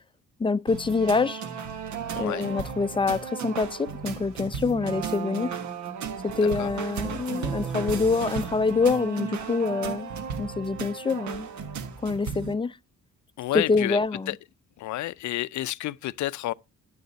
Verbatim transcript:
Dans le petit village et Ouais. on a trouvé ça très sympathique donc heu, bien sûr, on l'a laissé venir. C'était, heu, D'accord. un travaux dehors un travail dehors donc du coup, heu, on s'est dit: «Bien sûr, heu, qu'on le laissait venir». Tout Ouais et était puis, heu, ouvert, heu peut-êt ouais et est-ce que peut-être